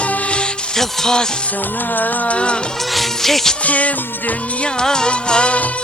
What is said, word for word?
Sefasını çektim dünya